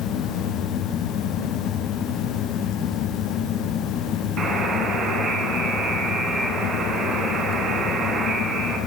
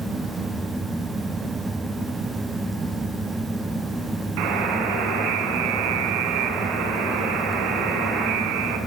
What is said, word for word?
(no speech)